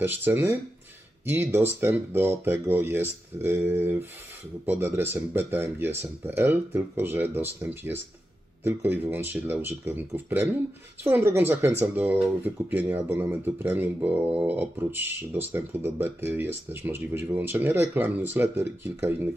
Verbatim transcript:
też ceny i dostęp do tego jest pod adresem beta m g s m kropka p l, tylko że dostęp jest tylko i wyłącznie dla użytkowników premium. Swoją drogą zachęcam do wykupienia abonamentu premium, bo oprócz dostępu do bety jest też możliwość wyłączenia reklam, newsletter i kilka innych